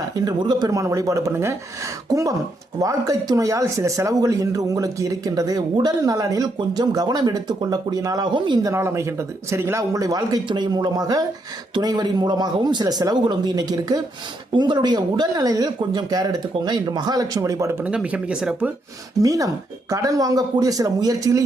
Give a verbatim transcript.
இன்று முருகப்பெருமான் வழிபாடு பண்ணுங்க. கும்பம், வாழ்க்கை துணையால் சில செலவுகள் இன்று உங்களுக்கு இருக்கின்றது. உடல் நலனில் கொஞ்சம் கவனம் எடுத்துக் கொள்ளக்கூடிய நாளாகவும் இந்த நாள் அமைகின்றது. சரிங்களா? உங்களுடைய வாழ்க்கை துணை மூலமாக, துணைவரின் மூலமாகவும் சில செலவுகள் வந்து இன்னைக்கு இருக்கு. உங்களுடைய உடல் நலனில் கொஞ்சம் கேர் எடுத்துக்கோங்க. இன்று மகாலட்சுமி வழிபாடு பண்ணுங்க, மிக மிக சிறப்பு. மீனம், கடன் வாங்கக்கூடிய சில முயற்சிகளில்